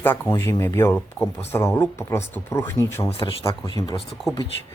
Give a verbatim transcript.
taką ziemię biokompostową lub po prostu próchniczą. Wystarczy taką ziemię po prostu kupić.